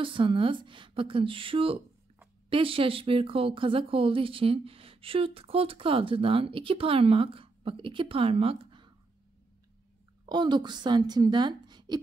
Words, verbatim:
diyorsanız bakın şu beş yaş bir kol kazak olduğu için şu koltuk altıdan iki parmak, bak iki parmak on dokuz santimden